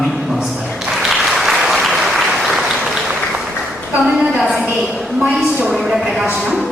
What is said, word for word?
നമസ്കാരം. കമലദാസിന്റെ മൈ സ്റ്റോറിയുടെ പ്രകാശനം